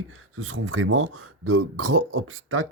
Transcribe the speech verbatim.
ce seront vraiment de grands obstacles